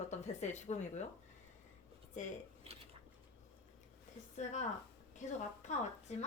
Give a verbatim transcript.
어떤 베스의 죽음이고요. 이제 베스가 계속 아파왔지만